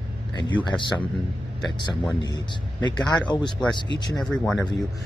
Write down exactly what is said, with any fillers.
and you have something that someone needs. May God always bless each and every one of you.